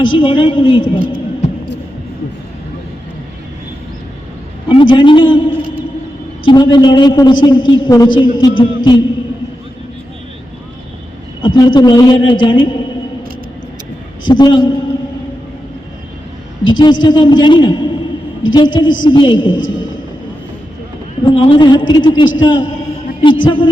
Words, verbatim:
ফাঁসির অর্ডার করে দিতে পারত। আমি জানি না কিভাবে লড়াই করেছেন, কি করেছেন, কি যুক্তি, আপনারা তো লয়াররা জানেন, সুতরাং ডিটেলসটা তো আমি জানি না, ডিটেলসটা তো সিবিআই করছে এবং আমাদের হাত থেকে তো কেসটা ইচ্ছা করে